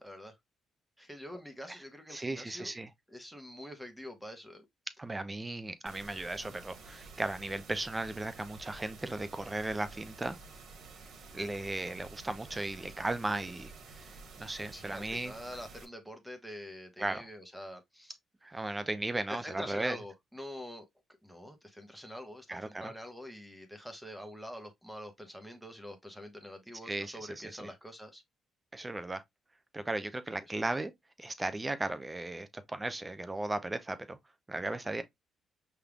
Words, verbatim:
la verdad. Es que yo, en mi caso, yo creo que el Sí, sí, sí, gimnasio sí. es muy efectivo para eso, ¿eh? Hombre, a mí, a mí me ayuda eso, pero claro, a nivel personal es verdad que a mucha gente lo de correr en la cinta le, le gusta mucho y le calma y no sé, Sí, pero a al mí, final hacer un deporte te, te claro, inhibe, o sea, hombre, no te inhibe, te ¿no? Será al centras en revés. algo. No, no, te centras en algo, estás Claro, centrado claro. en algo y dejas eh, a un lado los malos pensamientos y los pensamientos negativos, no Sí, sí, sí, sí, sobrepiensas sí. las cosas. Eso es verdad. Pero claro, yo creo que la Eso. clave estaría, claro, que esto es ponerse, que luego da pereza, pero la clave estaría